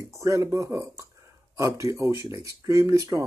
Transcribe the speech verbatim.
incredible hook up the ocean, extremely strong.